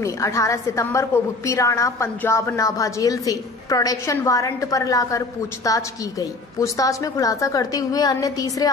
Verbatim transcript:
अठारह सितंबर को भुप्पी राणा पंजाब नाभा जेल से प्रोटेक्शन वारंट पर लाकर पूछताछ की गई। पूछताछ में खुलासा करते हुए अन्य तीसरे